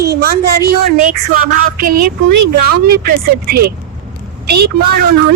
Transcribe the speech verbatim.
ईमानदारी और नेक स्वभाव के लिए पूरे गांव में प्रसिद्ध थे। एक बार उन्होंने